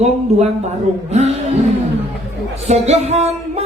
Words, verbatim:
Dong Duang Barung. Segahan